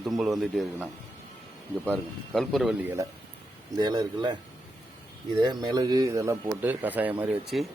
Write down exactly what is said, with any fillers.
தும்பல் வந்துகிட்டே இருக்குண்ணா. இங்கே பாருங்கள், கற்பூரவள்ளி இலை, இந்த இலை இருக்குல்ல, இதை மிளகு இதெல்லாம் போட்டு கஷாயம் மாதிரி வச்சு